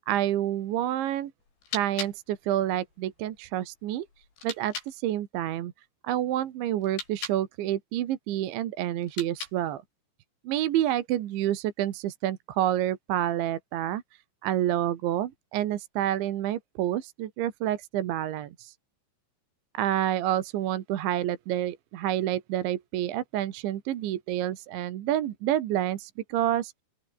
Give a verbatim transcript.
I want clients to feel like they can trust me, but at the same time, I want my work to show creativity and energy as well. Maybe I could use a consistent color palette, a logo, and a style in my post that reflects the balance. I also want to highlight the highlight that I pay attention to details and then deadlines because